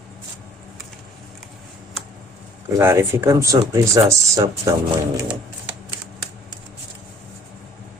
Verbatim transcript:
Clarificăm surpriza săptămânii.